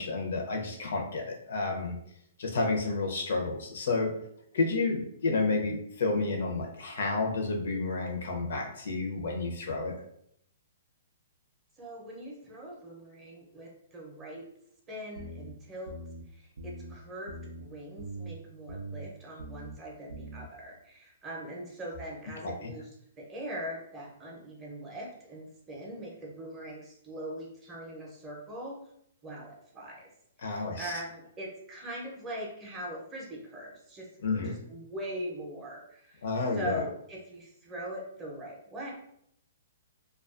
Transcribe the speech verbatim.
and uh, I just can't get it. Um, just having some real struggles. So could you, you know, maybe fill me in on like how does a boomerang come back to you when you throw it? So, when you throw a boomerang with the right spin and tilt, its curved wings make more lift on one side than the other. Um, and so, then as it Okay. moves through the air, that uneven lift and spin make the boomerang slowly turn in a circle while it flies. Oh, I see. Um, it's kind of like how a frisbee curves, just just Mhm. way more. Oh, right. So if you throw it the right way,